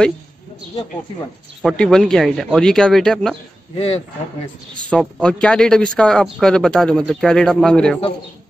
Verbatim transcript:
भाई ये forty one की हाइट है। और ये क्या वेट है अपना? ये सौ। और क्या रेट अब इसका आप कर बता रहे हो, मतलब क्या रेट आप मांग रहे हो?